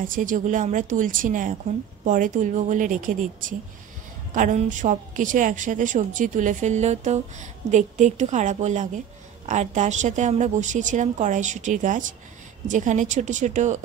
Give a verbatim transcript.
আছে যেগুলো আমরা তুলছি না এখন, পরে তুলবো বলে রেখে দিচ্ছি। কারণ সব কিছু একসাথে সবজি তুলে ফেললেও তো দেখতে একটু খারাপও লাগে। আর তার সাথে আমরা বসিয়েছিলাম কড়াইশুঁটির গাছ, যেখানে ছোট ছোট